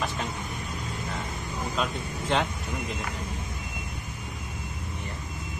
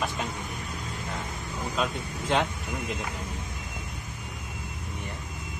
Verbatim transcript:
paskan gitu. Nah, kalau bisa jangan jadikan ini ya.